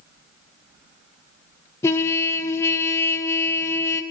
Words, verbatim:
(no speech)